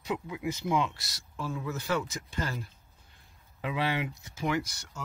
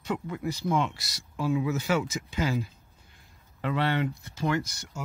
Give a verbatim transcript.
put witness marks on with a felt tip pen around the points.